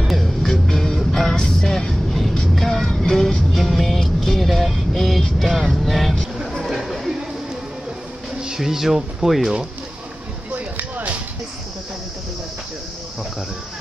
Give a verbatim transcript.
首里城っぽいよ。わかる。